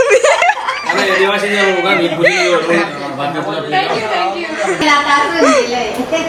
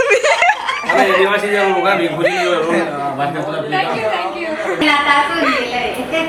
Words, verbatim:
आता देवाशी रोगा मी भुली बातम्या पुन्हा